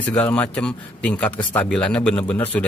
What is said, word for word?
segala macam tingkat kestabilannya bener-bener sudah